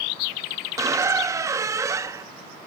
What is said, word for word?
(no speech)